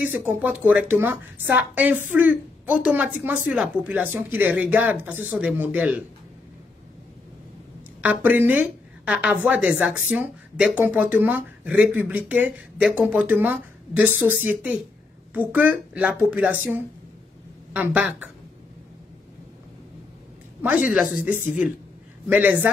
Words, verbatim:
se comportent correctement, ça influe automatiquement sur la population qui les regarde parce que ce sont des modèles. Apprenez à avoir des actions, des comportements républicains, des comportements de société pour que la population embarque. Moi, j'ai de la société civile, mais les